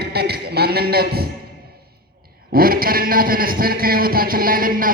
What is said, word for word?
ማንነት ወድቀንና ተነስተን ከሕይወታችን ላይ ልና